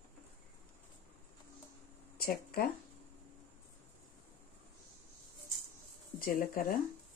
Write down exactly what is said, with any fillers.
చెక్క, జీలకర్ర,